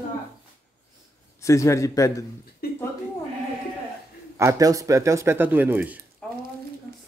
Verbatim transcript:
Vocês vieram de pé... Todo mundo veio de pé. Até os, até os pés tá doendo hoje.